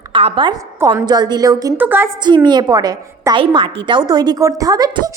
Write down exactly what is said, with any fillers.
আবার কম জল দিলেও কিন্তু গাছ ঝিমিয়ে পড়ে, তাই মাটিটাও তৈরি করতে হবে ঠিক